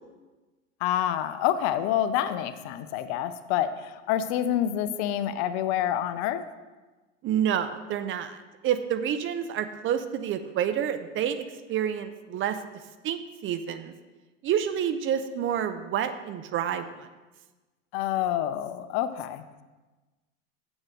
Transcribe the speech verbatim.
Ah, okay. Well, that makes sense, I guess. But are seasons the same everywhere on Earth? No, they're not. If the regions are close to the equator, they experience less distinct seasons, usually just more wet and dry ones. Oh, okay.